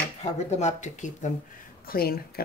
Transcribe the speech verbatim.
cover them up to keep them clean.